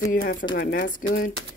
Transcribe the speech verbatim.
who you have for my masculine.